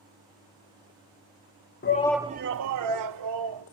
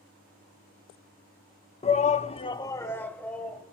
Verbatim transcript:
(no speech)